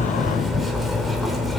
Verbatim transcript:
(no speech)